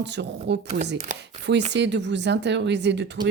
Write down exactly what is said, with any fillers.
se reposer. Il faut essayer de vous intérioriser, de trouver